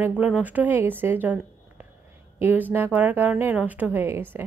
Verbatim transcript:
অনেকগুলো নষ্ট হয়ে গেছে, ইউজ না করার কারণে নষ্ট হয়ে গেছে।